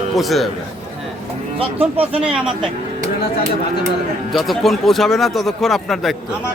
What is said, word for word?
পৌঁছে যাবে। যতক্ষণ পৌঁছে নেই আমার দায়িত্ব, যতক্ষণ পৌঁছাবে না ততক্ষণ আপনার দায়িত্ব।